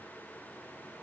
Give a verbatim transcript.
(no speech)